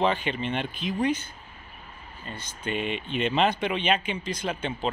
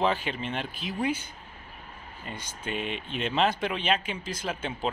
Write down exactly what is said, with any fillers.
va a germinar kiwis este, y demás, pero ya que empiece la temporada